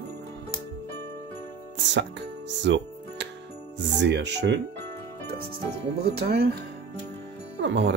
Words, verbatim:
Zack. So. Sehr schön. Das ist das obere Teil. Dann machen wir